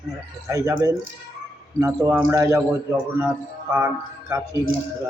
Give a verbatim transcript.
আপনারা কোথায় যাবেন? না তো আমরা যাব জগন্নাথ, পার্ক, কাশী, মথুরা।